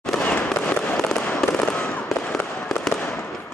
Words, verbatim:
(no speech)